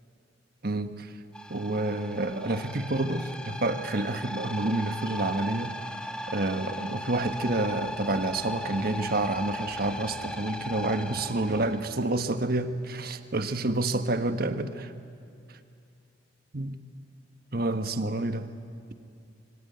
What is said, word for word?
إمم. وأنا فاكر برضه لمّا في الآخر بقى لمّا جُم ينفذوا العملية، آآ وفي واحد كده تبع العصابة كان جاي بشعر عامل شعر راستا طويل كده وقاعد يبُص له والولد قاعد يبُص له بصّة تانية، ما ينساش البصّة بتاع الواد ده أبدًا. إمم. اللي هو الأسمراني ده.